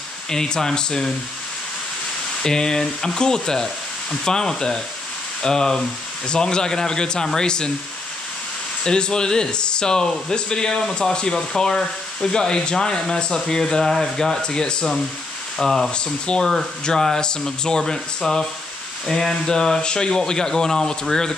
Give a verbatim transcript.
anytime soon. And I'm cool with that. I'm fine with that. Um, as long as I can have a good time racing, it is what it is. So this video, I'm going to talk to you about the car. We've got a giant mess up here that I have got to get some uh, some floor dry, some absorbent stuff, and uh, show you what we got going on with the rear of the